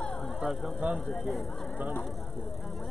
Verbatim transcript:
Tons of kids, tons of kids.